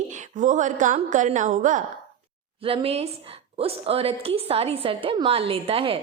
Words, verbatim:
वो हर काम करना होगा। रमेश उस औरत की सारी शर्तें मान लेता है।